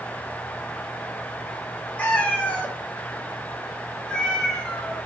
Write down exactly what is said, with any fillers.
(no speech)